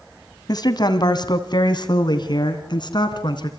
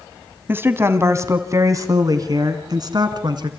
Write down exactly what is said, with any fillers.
Mister Dunbar spoke very slowly here, and stopped once or